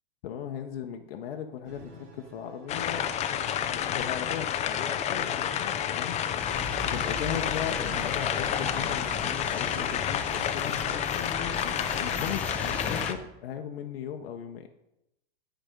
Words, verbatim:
تمام، هينزل من الجمارك والحاجة تتركب في العربية. تبقى العربية تبقى جاهزة. هياخد مني يوم أو يومين.